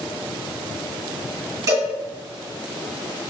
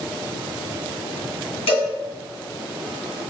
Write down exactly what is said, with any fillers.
(no speech)